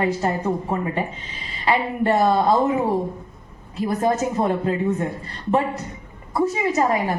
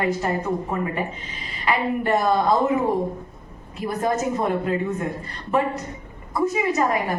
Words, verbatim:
ಇಷ್ಟ ಆಯಿತು, ಒಪ್ಕೊಂಡ್ಬಿಟ್ಟೆ. ಆ್ಯಂಡ್ ಅವರು he was searching for a producer. But ಖುಷಿ ವಿಚಾರ ಏನಂತ